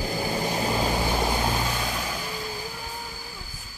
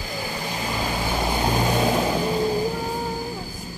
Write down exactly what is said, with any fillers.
(no speech)